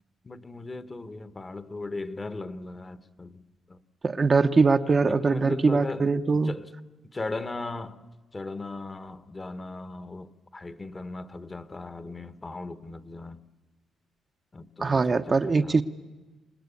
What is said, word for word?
But मुझे तो ये पहाड़ पे बड़े डर लगने लगा है आजकल तो। डर की बात तो यार, एक तो अगर डर मतलब की बात पहले करें तो च, च- चढ़ना चढ़ना जाना, वो हाइकिंग करना, थक जाता है आदमी, पाँव दुखने लग जाए। अब तो हाँ यार, सोचा पर नहीं एक था। चीज